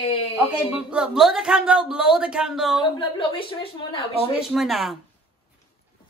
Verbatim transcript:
Okay, blow, blow the candle, blow the candle. Blow, blow, blow. Wish, wish muna. Wish, oh, wish muna.